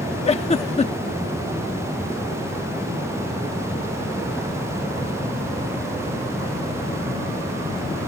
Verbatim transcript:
(no speech)